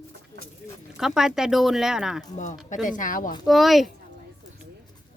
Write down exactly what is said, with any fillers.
เขาไปแต่โดนแล้วนะบอกไปแต่เช้าบอกโอ้ย